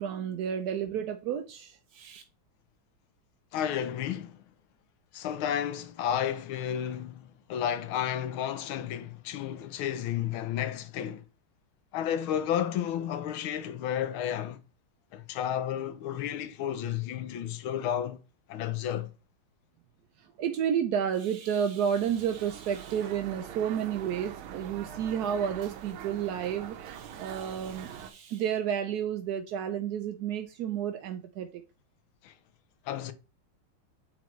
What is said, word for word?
from their deliberate approach. I agree. Sometimes I feel like I am constantly choo- chasing the next thing, and I forgot to appreciate where I am. A travel really forces you to slow down and observe. It really does. It uh, broadens your perspective in uh, so many ways. You see how others people live, um, their values, their challenges. It makes you more empathetic. Observe.